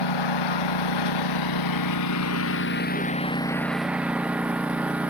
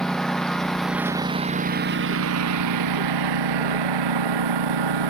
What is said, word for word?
(no speech)